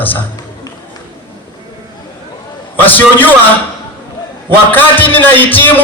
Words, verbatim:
Sana wasiojua, wakati ninahitimu